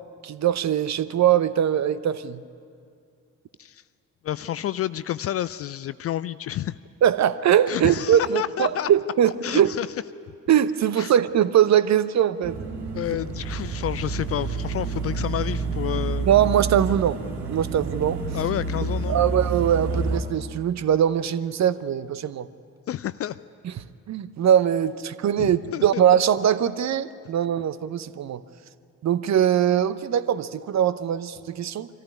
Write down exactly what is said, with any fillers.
qui dort chez, chez toi avec ta, avec ta fille. Bah, franchement, tu vois, dit comme ça, là, c'est- j'ai plus envie. Tu... C'est pour ça que je te pose la question en fait. Euh, du coup, enfin, je sais pas. Franchement, faudrait que ça m'arrive pour. euh, Non, moi je t'avoue non. Moi je t'avoue non. Ah ouais, à quinze ans, non? Ah ouais, ouais, ouais, un peu de respect. Si tu veux, tu vas dormir chez Youssef, mais pas chez moi. Non, mais tu connais, tu dors dans la chambre d'à côté? Non, non, non, c'est pas possible pour moi. Donc, euh, ok, d'accord, bah, c'était cool d'avoir ton avis sur cette question.